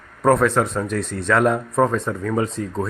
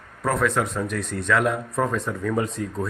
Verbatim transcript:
professor Sanjaysinh Jhala, professor વિમલસિંહ Gohil